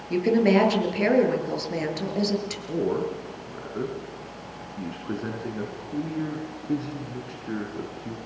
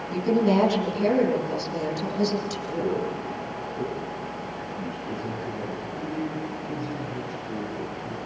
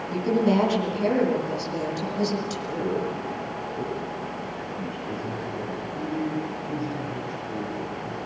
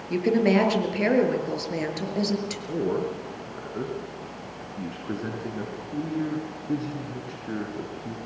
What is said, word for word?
You can imagine the periwinkle's mantle was a tour. He's presenting a clear, fizzy mixture of